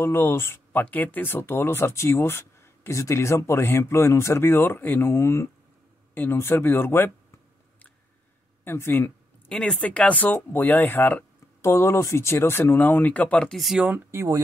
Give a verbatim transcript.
los paquetes o todos los archivos que se utilizan, por ejemplo, en un servidor, en un, en un servidor web. En fin, en este caso voy a dejar todos los ficheros en una única partición y voy